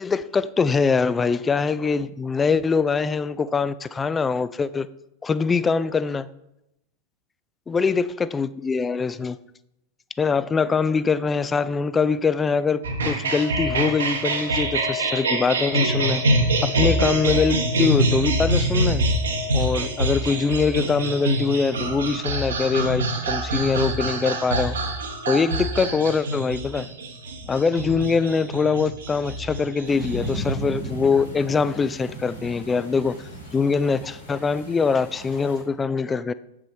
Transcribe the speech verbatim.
दिक्कत तो है यार भाई, क्या है कि नए लोग आए हैं, उनको काम सिखाना और फिर खुद भी काम करना, बड़ी दिक्कत होती है यार इसमें, है ना। अपना काम भी कर रहे हैं, साथ में उनका भी कर रहे हैं, अगर कुछ गलती हो गई ऊपर नीचे तो फिर सर की बातें भी सुनना है। अपने काम में गलती हो तो भी बातें सुनना है, और अगर कोई जूनियर के काम में गलती हो जाए तो वो भी सुनना है कि अरे भाई तुम सीनियर हो के नहीं कर पा रहे हो। तो एक दिक्कत और है भाई, पता है, अगर जूनियर ने थोड़ा बहुत काम अच्छा करके दे दिया तो सर फिर वो एग्जाम्पल सेट करते हैं कि यार देखो जूनियर ने अच्छा काम किया और आप सीनियर होकर काम नहीं कर रहे।